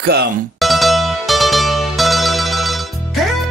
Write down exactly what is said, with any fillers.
come.